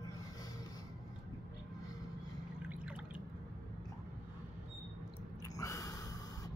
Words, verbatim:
(no speech)